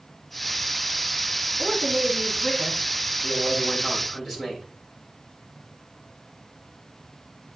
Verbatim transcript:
It wasn't me that he was with us. The young lady went on, undismayed.